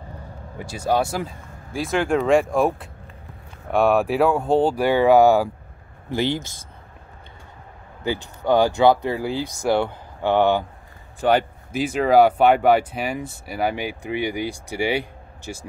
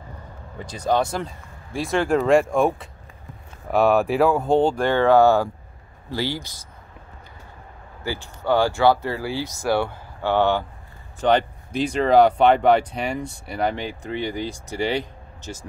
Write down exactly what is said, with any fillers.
which is awesome. These are the red oak. Uh, they don't hold their uh, leaves. They uh, drop their leaves. So, uh, so I these are uh, five by tens, and I made three of these today. Just